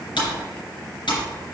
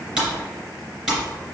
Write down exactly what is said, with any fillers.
(no speech)